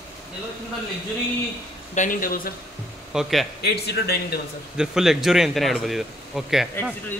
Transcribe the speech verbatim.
Luxury dining table sir. Okay, eight seater dining table sir. ಇದು full luxury ಅಂತಾನೆ ಹೇಳ್ಬೋದು ಇದು. ಓಕೆ,